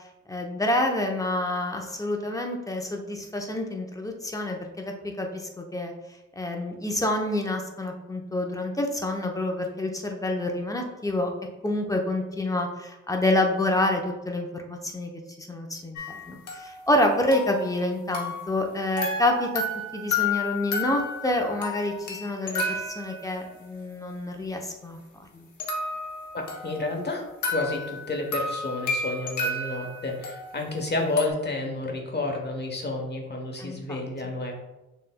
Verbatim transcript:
Ehm, breve ma assolutamente soddisfacente introduzione, perché da qui capisco che, ehm, i sogni nascono appunto durante il sonno, proprio perché il cervello rimane attivo e comunque continua ad elaborare tutte le informazioni che ci sono al suo interno. Ora vorrei capire intanto, ehm, capita a tutti di sognare ogni notte o magari ci sono delle persone che, mhmm, non riescono a farlo? Ma in realtà quasi tutte le persone sognano di notte, anche se a volte non ricordano i sogni quando Eh si infatti. svegliano, ecco.